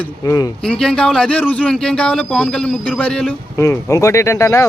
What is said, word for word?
ఇంకేం కావాలి? అదే రుజువు. ఇంకేం కావాలి? పవన్ కళ్యాణ్ ముగ్గురు భార్యలు. ఇంకోటి ఏంటంటే